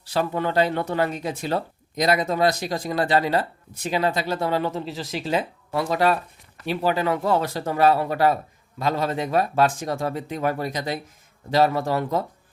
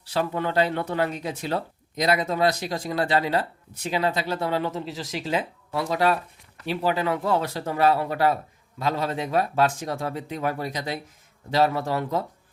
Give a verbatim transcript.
সম্পূর্ণটাই নতুন আঙ্গিকে ছিল। এর আগে তোমরা শিখেছো কিনা জানি না, শিখে না থাকলে তোমরা নতুন কিছু শিখলে। অঙ্কটা ইম্পর্টেন্ট অঙ্ক, অবশ্যই তোমরা অঙ্কটা ভালোভাবে দেখবা। বার্ষিক অথবা বৃত্তি উভয় পরীক্ষাতেই দেওয়ার মতো অঙ্ক।